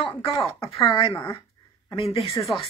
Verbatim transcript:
not got a primer. I mean, this has lasted